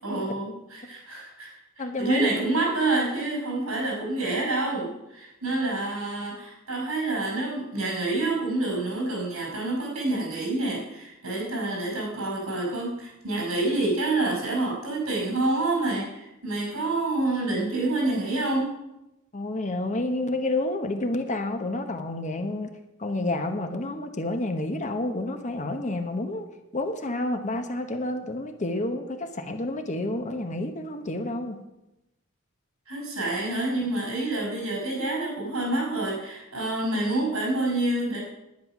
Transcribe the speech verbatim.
Ồ, Xong cái mới. cái này cũng mắc á, chứ hông phải là cũng rẻ đâu, nên là tao thấy là nếu nhà nghỉ á cũng được nữa, gần nhà tao nó có cái nhà nghỉ nè, để ta để tao coi coi có nhà nghỉ thì chắc là sẽ hợp túi tiền hơn á mày. Mày có định chuyển qua nhà nghỉ không? Thôi à, mấy mấy cái đứa mà đi chung với tao tụi nó toàn dạng con nhà giàu mà tụi nó không có chịu ở nhà nghỉ đâu, tụi nó phải ở nhà mà bốn bốn sao hoặc ba sao trở lên tụi nó mới chịu, phải khách sạn tụi nó mới chịu, ở nhà nghỉ tụi nó không chịu đâu. Khách sạn hả? Nhưng mà ý là bây giờ cái giá nó cũng hơi mắc rồi. Ờ, mày muốn khoảng bao nhiêu để